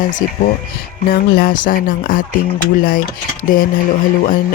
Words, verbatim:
Balanse po ng lasa ng ating gulay. Then halo-haluan